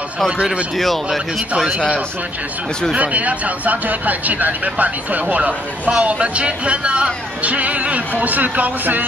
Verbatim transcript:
how great of a deal that his place has. It's really funny.